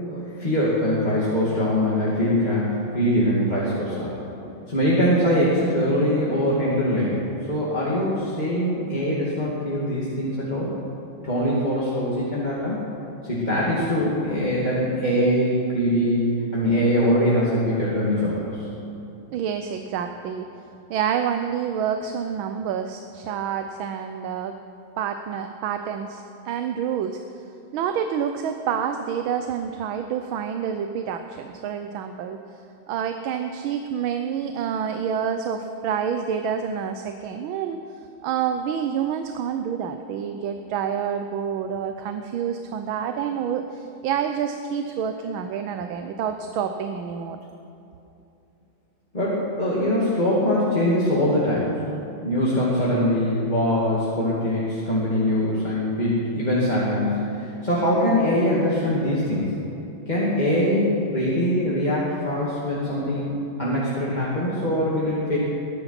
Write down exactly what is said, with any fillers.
fear when price goes down, and I feel gra- greedy when price goes up. So many times I exit early or enter late. So are you saying A I does not feel these things at all? It only follows logic and data? So if that is true, eh, then A I greedy, I mean A I already has defeated any shoppers. Yes, exactly. A I only works on numbers, charts, and uh, partner patterns and rules. Not it looks at past data and try to find the repeat actions. For example, uh, it can check many uh, years of price data in a second, and uh, we humans can't do that. We get tired, bored, or confused on that, and o- A I just keeps working again and again without stopping anymore. But uh, you know, stock market changes all the time. So news comes suddenly, wars, politics, company news, and big events happens. So how can A I understand these things? Can A I really react fast when something unexpected happens, or will it fail?